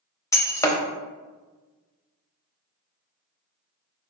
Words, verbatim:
(no speech)